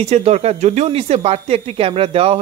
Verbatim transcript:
নিচের দরকার, যদিও নিচে বাড়তি একটি ক্যামেরা দেওয়া